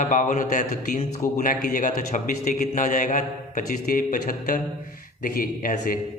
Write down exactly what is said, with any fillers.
बावन होता है तो तीन को गुना कीजिएगा तो छब्बीस से कितना हो जाएगा, पच्चीस से पचहत्तर। देखिए ऐसे